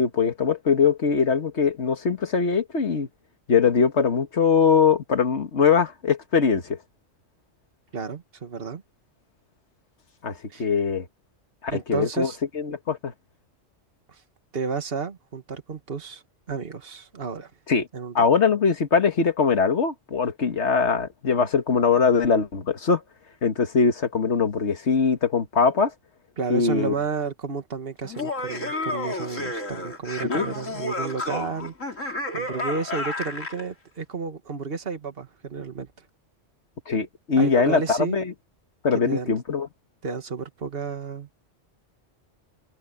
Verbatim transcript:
Podía estar, pero creo que era algo que no siempre se había hecho y, y ahora dio para mucho, para nuevas experiencias. Claro, eso es verdad. Así que hay que ver cómo Entonces siguen las cosas. te vas a juntar con tus amigos ahora, Sí, en un rato. ahora lo principal es ir a comer algo, porque ya, ya va a ser como una hora del almuerzo. Entonces irse a comer una hamburguesita con papas Claro, eso es lo y más común también que hacemos con, con mis amigos. También como ir a ¿sí? comer a algún local, hamburguesa, y de hecho también tiene, es como hamburguesa y papas, generalmente. Sí, Hay y ya en la locales sí tarde que perder te el dan, tiempo, ¿no? te dan súper poca,